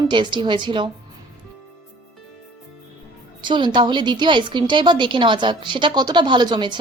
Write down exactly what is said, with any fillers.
Tasty হয়েছিল। চলুন তাহলে দ্বিতীয় আইসক্রিমটা এবার দেখে নেওয়া যাক সেটা কতটা ভালো জমেছে।